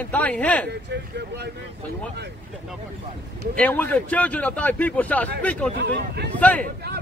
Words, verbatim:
thy hand. And when the children of thy people shall speak unto thee, saying,